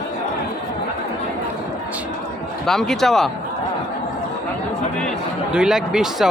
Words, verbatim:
দাম কি চাওয়া? দুই লাখ বিশ চাওয়া।